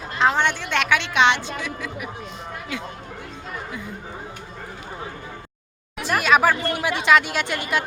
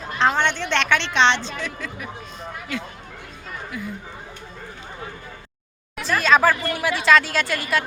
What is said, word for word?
আমার আজকে দেখারই কাজ। আবার পূর্ণিমা দি চা দিয়ে গেছে লিকার